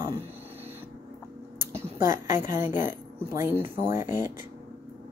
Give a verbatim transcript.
Um, but I kind of get blamed for it.